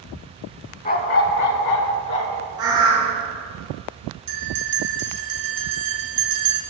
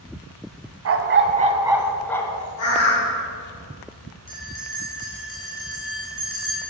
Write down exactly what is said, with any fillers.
(no speech)